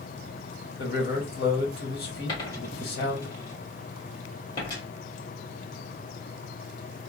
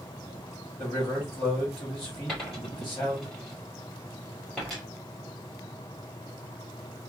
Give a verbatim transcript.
The river flowed to his feet with the sound